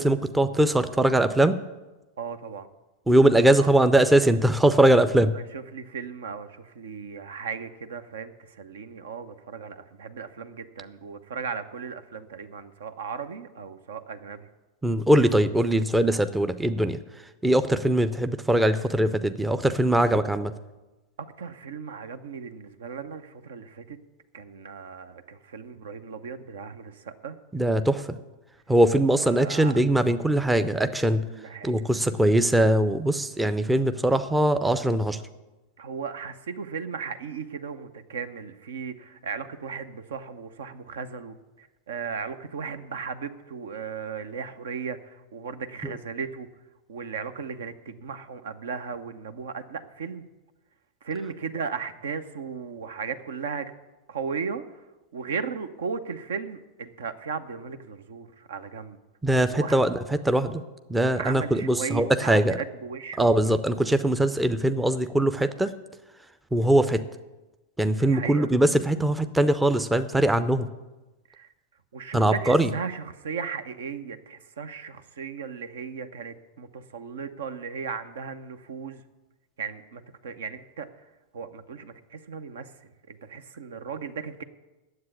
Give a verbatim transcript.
ممكن تقعد تسهر تتفرج على افلام؟ اه طبعا. ويوم الاجازه طبعا ده اساسي انت بتقعد تتفرج على افلام. بشوف لي فيلم او اشوف لي حاجه كده فاهم تسليني، اه بتفرج على أفلام. بحب الافلام جدا وبتفرج على كل الافلام تقريبا سواء عربي او سواء اجنبي. مم، قول لي طيب، قول لي السؤال اللي سالته لك، ايه الدنيا؟ ايه اكتر فيلم بتحب تتفرج عليه الفتره اللي فاتت دي؟ اكتر فيلم عجبك عامه؟ اكتر فيلم عجبني بالنسبه لي انا الفتره اللي فاتت كان آه، كان فيلم ابراهيم الابيض بتاع احمد السقا. ده تحفه. هو فيلم اصلا ده اكشن بيجمع بين كل حاجه، اكشن كل حاجه. وقصه كويسه، وبص يعني فيلم بصراحه عشرة من عشرة. هو حسيته فيلم حقيقي كده ومتكامل، فيه علاقة واحد بصاحبه وصاحبه خذله، آه علاقة واحد بحبيبته آه اللي هي حورية وبرضك خذلته، والعلاقة اللي كانت تجمعهم قبلها وإن أبوها قد... لأ فيلم، فيلم كده أحداث وحاجات كلها قوية. وغير قوة الفيلم أنت في عبد الملك زرزور على جنب ده في حته لوحده، ده في حته لوحده. ده انا عمل كنت بص هقول شوية لك حاجه. إفيهات اه بوشه. بالظبط، انا كنت شايف المسلسل الفيلم قصدي كله في حته وهو في حته. يعني دي الفيلم كله حقيقة. بيمثل في حته وهو في حته تانيه خالص، فاهم؟ فارق عنهم. انا وده عبقري. تحسها شخصية حقيقية، تحسها الشخصية اللي هي كانت متسلطة اللي هي عندها النفوذ. يعني ما تكتر يعني انت، هو ما تقولش ما تحس ان هو بيمثل، انت تحس ان الراجل ده كان كده